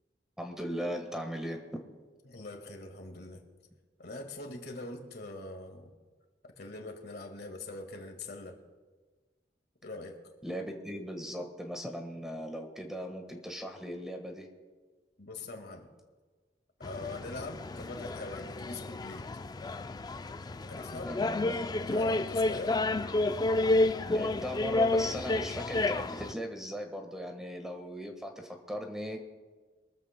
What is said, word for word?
الحمد لله، انت عامل ايه؟ والله بخير الحمد لله. انا قاعد فاضي كده قلت آه، اكلمك نلعب لعبة سوا كده نتسلى. ايه رأيك؟ لعبة ايه بالظبط مثلا؟ آه، لو كده ممكن تشرح لي ايه اللعبة دي؟ بص يا معلم، آه، هنلعب جماد وحيوان اتوبيس كومبليت. عارفها؟ That moves your twenty place time to a لعبتها مرة بس انا مش فاكر thirty-eight point zero six six. كانت بتتلعب ازاي برضو، يعني لو ينفع تفكرني.